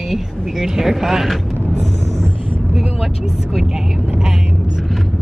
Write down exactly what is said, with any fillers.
Weird haircut. We've been watching Squid Game and